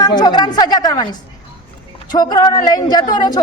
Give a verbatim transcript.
છોકરાને સજા કરવાની. છોકરાઓને લઈને જતો રહે.